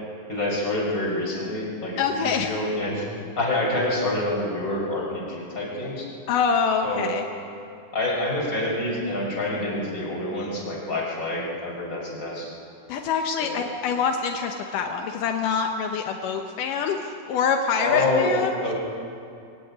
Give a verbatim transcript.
'Cause I started very recently, like a few weeks Okay. ago, and I I kind of started on the newer RPG type games. Oh, So, okay. I I'm a fan of these, and I'm trying to get into the older ones, like Black Flag, I've heard that's the best. That's actually I I lost interest with that one because I'm not really a boat fan or a pirate fan. Oh, oh